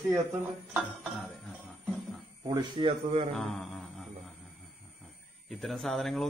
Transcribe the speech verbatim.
ചെയ്യാത്തുണ്ട്. Polish ചെയ്യാത്തത് വേറെ. ഇത്തരം സാധനങ്ങൾ